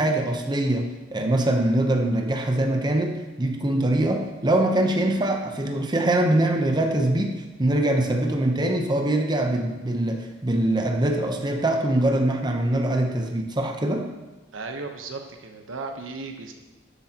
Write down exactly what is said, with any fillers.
حاجه اصليه مثلا نقدر نرجعها زي ما كانت، دي تكون طريقه. لو ما كانش ينفع في, في احيانا بنعمل الغاء تثبيت نرجع نثبته من تاني، فهو بيرجع بال... بال... بالاعدادات الاصليه بتاعته مجرد ما احنا عملنا له اعاده تثبيت، صح كده؟ ايوه بالظبط كده، ده بي بي